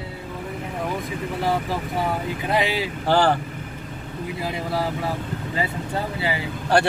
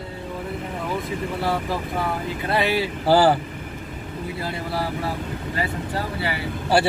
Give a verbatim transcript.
सीधे वाला तो इकरा है हां तू जाने वाला अपना लाइसेंस चा बन जाए।